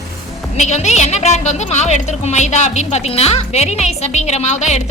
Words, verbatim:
இன்னைக்கு வந்து என்ன பிராண்ட் வந்து மாவு எடுத்திருக்கோம் மைதா அப்படின்னு பாத்தீங்கன்னா வெரி நைஸ் அப்படிங்கிற மாவு தான் எடுத்து